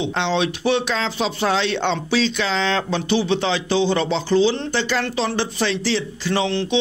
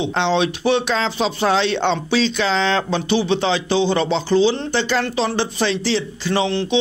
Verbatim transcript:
ឲ្យធ្វើការផ្សព្វផ្សាយអំពីការបន្ធូរបន្ថយទោសរបស់ខ្លួនទៅកាន់ទណ្ឌិតផ្សេងទៀតក្នុង